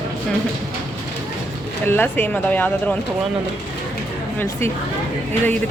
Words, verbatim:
ಹ್ಞೂ ಎಲ್ಲ ಸೇಮ್ ಅದಾವೆ, ಯಾವುದಾದ್ರೂ ಒಂದು ತೊಗೊಳೋಣ ಅಂದ್ರೆ ಮೆಲ್ಸಿ ಇದು ಇದು